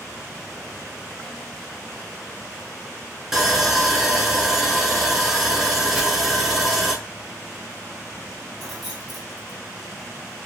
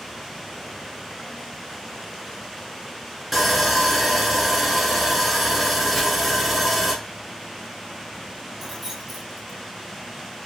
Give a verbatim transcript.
(no speech)